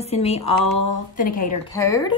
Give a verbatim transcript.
Send me authenticator code.